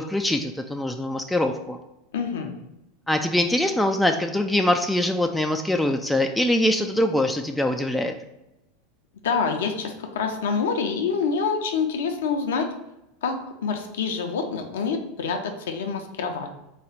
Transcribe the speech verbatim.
включить вот эту нужную маскировку. Мгм. А тебе интересно узнать, как другие морские животные маскируются, или есть что-то другое, что тебя удивляет? Да, я сейчас как раз на море, и мне очень интересно узнать, как морские животные умеют прятаться или маскировать.